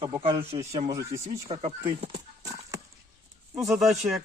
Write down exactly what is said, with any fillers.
Або кажуть, що ще може і свічка коптить. Ну, задача, як